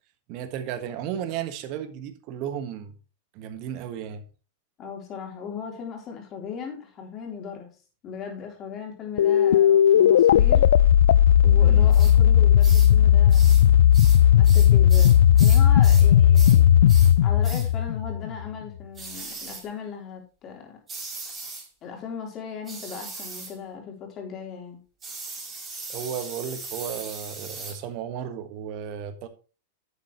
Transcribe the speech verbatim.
ان هي ترجع تاني. عموما يعني الشباب الجديد كلهم جامدين قوي يعني. اه بصراحة، وهو الفيلم اصلا اخراجيا حرفيا يدرس بجد. اخراجيا الفيلم ده وتصوير واضاءة كله بجد. الفيلم ده ماستر بيس يعني. هو يعني على رأيك فعلا اللي هو ادانا امل في ان الافلام اللي هت الافلام المصرية يعني تبقى احسن من كده في الفترة الجاية يعني. هو بقول لك هو عصام عمر و